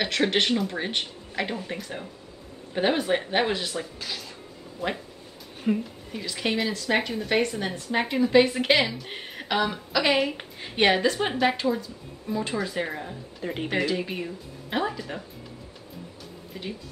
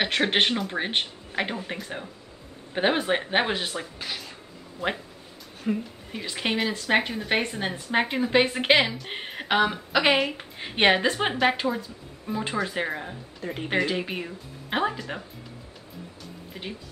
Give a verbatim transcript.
a traditional bridge? I don't think so. But that was like, that was just like, what? He just came in and smacked you in the face and then smacked you in the face again. Um, okay. Yeah, this went back towards, more towards their, uh, their debut. Their debut. I liked it though. Did you?